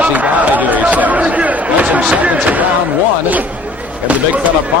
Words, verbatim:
Guy to do, he says. That's him second to round one. And the big fella